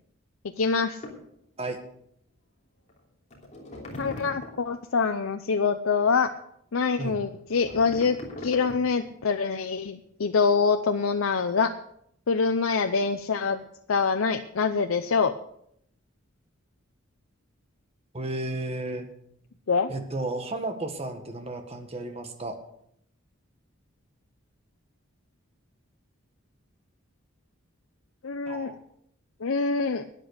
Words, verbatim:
いきます。はい。花子さんの仕事は毎日ごじゅっキロメートルの移動を伴うが、車や電車は使わない。なぜでしょえう？ー、えっと、花子さんって名前は関係ありますか？うーん、うーん。